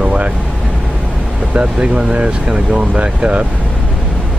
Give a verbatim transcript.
whack. But that big one there is kind of going back up.